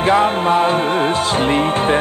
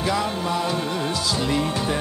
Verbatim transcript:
gammal sliten